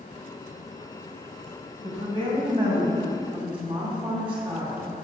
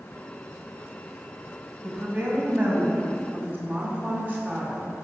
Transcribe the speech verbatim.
The prevailing mode of the modified style